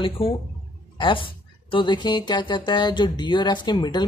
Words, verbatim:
लिखूं एफ, तो देखें क्या कहता है, जो डी और एफ के मिडल